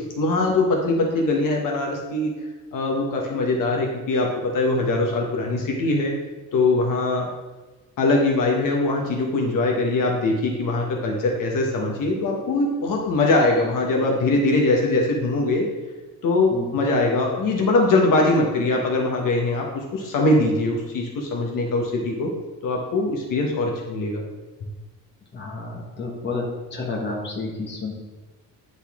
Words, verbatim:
वहाँ जो पतली-पतली गलियाँ हैं बनारस की अ, वो काफ़ी मज़ेदार है क्योंकि आपको पता है वो हज़ारों साल पुरानी सिटी है, तो वहाँ अलग ही वाइब है, वहाँ चीज़ों को एन्जॉय करिए, आप देखिए कि वहाँ का कल्चर कैसा है समझिए, तो आपको बहुत मज़ा आएगा वहाँ जब आप धीरे-धीरे जैसे-जैसे घूमोगे, तो मज़ा आएगा। ये ज मतलब जल्दबाज़ी मत करिए आप अगर वहाँ गए हैं, आप उसको समय दीजिए उस चीज़ को समझने का, उस सिटी को, तो आपको एक्सपीरियंस और अच्छा मिलेगा। हाँ, तो बहुत अच्छा लगा आपसे ये चीज़ सुन